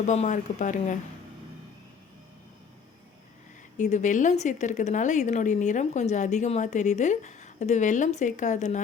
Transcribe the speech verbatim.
சுலபமாக இருக்குது பாருங்கள். இது வெல்லம் சேர்த்துருக்கிறதுனால இதனுடைய நிறம் கொஞ்சம் அதிகமாக தெரியுது. அது வெல்லம் சேர்க்காதனால